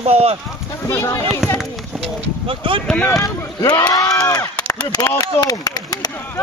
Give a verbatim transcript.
Ballen. Nog doen? Ja! Goeie bal, Tom!